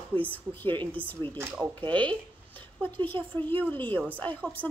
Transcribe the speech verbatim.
who is who here in this reading, okay? What we have for you, Leos? I hope some